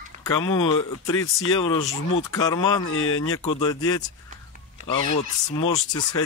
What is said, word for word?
Кому тридцать евро жмут карман и некуда деть, а вот сможете сходить.